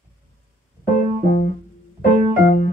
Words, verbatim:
(no speech)